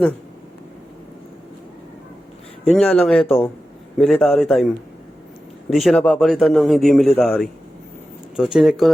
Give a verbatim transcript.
Yun nga lang ito, military time. Hindi siya napapalitan ng hindi military. So, chinek ko na